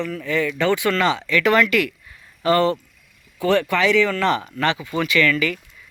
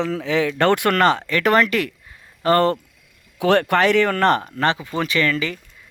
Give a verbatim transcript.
Doubts ఉన్నా, ఎటువంటి query ఉన్నా నాకు ఫోన్ చేయండి.